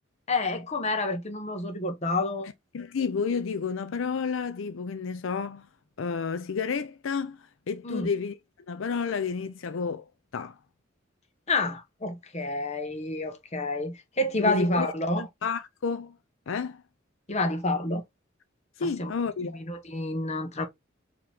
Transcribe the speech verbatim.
Eh, com'era perché non me lo sono ricordato. E tipo, io dico una parola, tipo che ne so, eh, sigaretta, e tu Mm. devi dire una parola che inizia con ta. Ah, ok, ok. Che ti va Tipo di sigaretta, farlo? tabacco, eh? Ti va di farlo? Sì, Passiamo ha dieci voglia. minuti in tra...